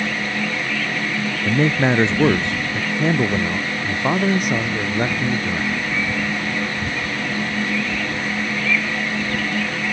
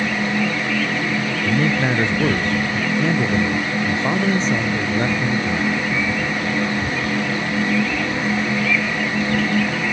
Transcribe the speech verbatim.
To make matters worse, the candle went out, and father and son were left in the dark.